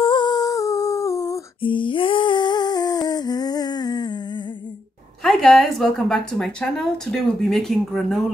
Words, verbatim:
Ooh, yeah. Hi guys, welcome back to my channel. Today we'll be making granola.